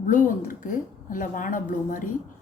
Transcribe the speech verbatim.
Blue வந்திருக்கு, நல்ல வான ப்ளூ மாதிரி.